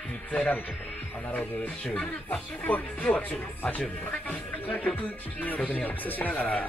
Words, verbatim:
みっつ選ぶところ、アナログ、チューブ。あ、ここ今日はチューブです。あ、チューブで。それは曲曲によってしながら